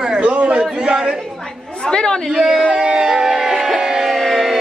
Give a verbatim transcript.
Blow it. You got it. Spit on it. Yeah.